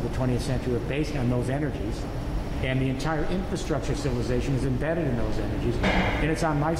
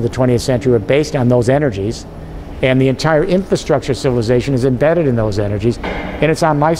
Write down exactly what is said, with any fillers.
The twentieth century were based on those energies, and the entire infrastructure of civilization is embedded in those energies, and it's on life